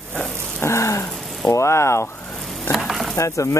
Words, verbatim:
Wow, that's amazing.